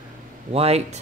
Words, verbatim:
white